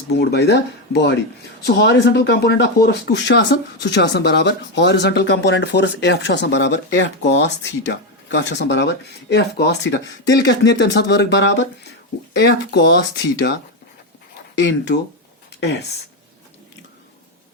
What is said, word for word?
moved by the body. So horizontal component of force kus chu asan su chu asan barabar horizontal component force F chu asan barabar F cos theta ka chu asan barabar F cos theta tel kat ne tem sat work barabar F cos theta into S.